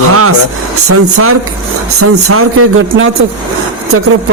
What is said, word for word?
हाँ, संसार संसार के घटना चक्र